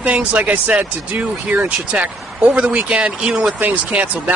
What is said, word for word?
Things, like I said, to do here in Chetek over the weekend, even with things canceled. Now